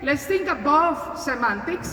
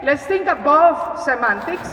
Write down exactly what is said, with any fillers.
Let's think above semantics.